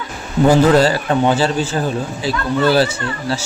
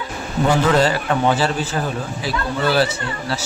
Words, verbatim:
বন্ধুরা, একটা মজার বিষয় হলো এই কুমড়ো গাছে না